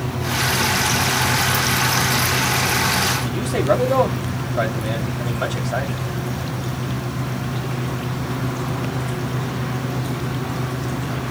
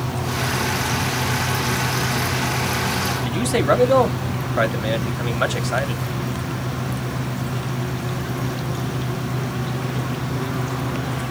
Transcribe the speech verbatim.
Did you say rubber dog? Cried the man, becoming much excited.